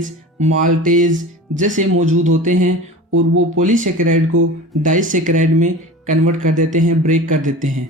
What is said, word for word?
Maltase जैसे मौजूद होते हैं और वो पॉलीसेकेराइड को डाइसेकेराइड में कन्वर्ट कर देते हैं, ब्रेक कर देते हैं।